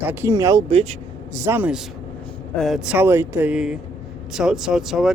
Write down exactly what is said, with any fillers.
Taki miał być zamysł całej tej, ca, ca, całego